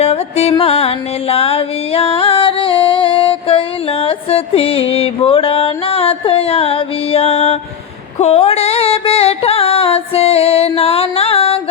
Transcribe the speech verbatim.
અવતી માને લાવ્યા રે કૈલાસથી ભોળાનાથ આવ્યા. ખોડે બેઠા છે નાના